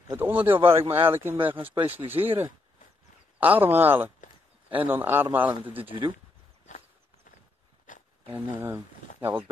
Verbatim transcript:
het onderdeel waar ik me eigenlijk in ben gaan specialiseren. Ademhalen. En dan ademhalen met de didgeridoo. En uh, ja, wat